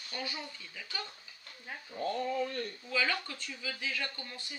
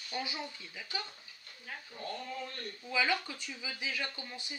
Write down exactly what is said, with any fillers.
En janvier, d'accord? D'accord. Oh, oui. Ou alors que tu veux déjà commencer